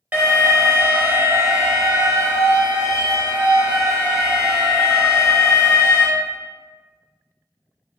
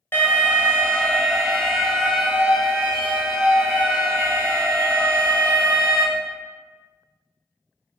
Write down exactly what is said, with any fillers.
(no speech)